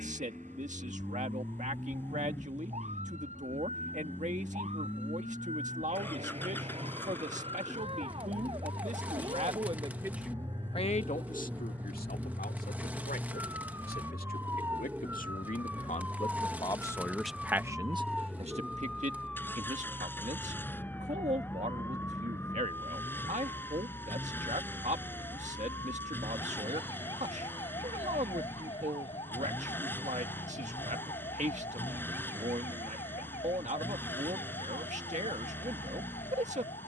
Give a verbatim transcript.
said Missus Rattle, backing gradually to the door and raising her voice to its loudest pitch for the special behoof of Mister Rattle in the kitchen. "Pray don't disturb yourself about such a trifle," said Mister Pickwick, observing the conflict of Bob Sawyer's passions as depicted in his countenance. "Cold water will do very well. I hope that's Jack Hopkins," said Mister Bob Sawyer. "Hush, get along with you, old wretch," replied Missus Rattle, hastily withdrawing the knife and falling out of a four pair of stairs window. "But it's a